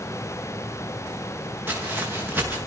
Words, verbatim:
(no speech)